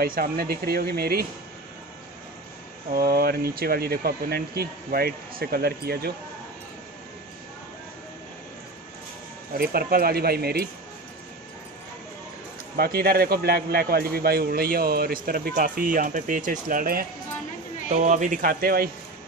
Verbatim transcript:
भाई सामने दिख रही होगी मेरी, और नीचे वाली देखो अपोनेंट की, वाइट से कलर किया जो, और ये पर्पल वाली भाई मेरी। बाकी इधर देखो ब्लैक ब्लैक वाली भी भाई उड़ रही है, और इस तरफ भी काफ़ी यहाँ पे पेचेस लड़ रहे हैं। तो अभी दिखाते हैं भाई